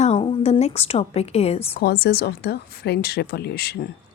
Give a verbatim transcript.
Now, the next topic is causes of the French Revolution.